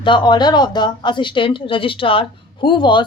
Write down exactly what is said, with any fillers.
the order of the Assistant Registrar, who was